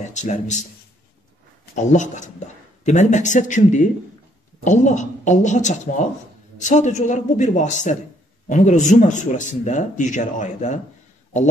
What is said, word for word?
hidayətçilərimiz Allah qatında. Deməli, məqsəd kimdir? Allah. Allaha çatmaq sadəcə olaraq bu bir vasitədir. Ona görə Zumar surəsində digər ayədə